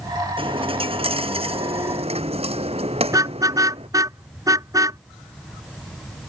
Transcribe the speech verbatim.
(no speech)